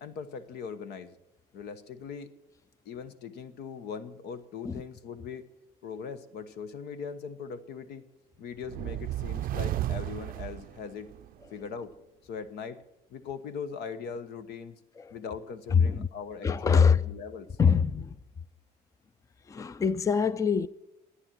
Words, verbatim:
and perfectly organized. Realistically, even sticking to one or two things would be progress, but social medias and productivity videos make it seems like everyone else has it figured out. So at night, we copy those ideal routines without considering our actual energy levels. Exactly.